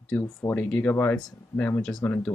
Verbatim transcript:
do forty gigabytes, then we're just going to do